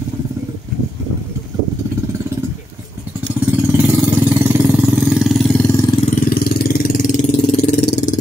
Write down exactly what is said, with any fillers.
(no speech)